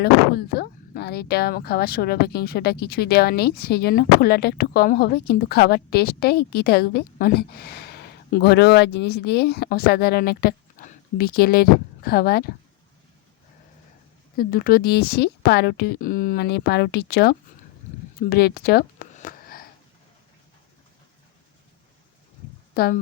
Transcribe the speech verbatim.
ভালো ফুলতো। আর এটা খাবার সোডা বেকিং সোডা কিছুই দেওয়া নেই, সেই জন্য ফোলাটা একটু কম হবে, কিন্তু খাবার টেস্টটাই কী থাকবে। মানে ঘরোয়া জিনিস দিয়ে অসাধারণ একটা বিকেলের খাবার। তো দুটো দিয়েছি পাউরুটি, মানে পাউরুটির চপ, ব্রেড চপ। তো